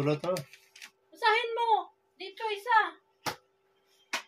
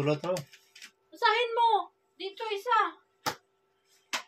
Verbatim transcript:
Wala to. Basahin mo. Dito isa.